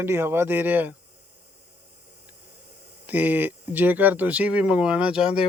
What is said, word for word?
ਠੰਡੀ ਹਵਾ ਦੇ ਰਿਹਾ। ਤੇ ਜੇਕਰ ਤੁਸੀਂ ਵੀ ਮੰਗਵਾਉਣਾ ਚਾਹੁੰਦੇ ਹੋ